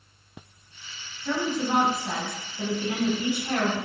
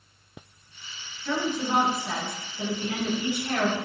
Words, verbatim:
Hermes Savant says that at the end of each pair of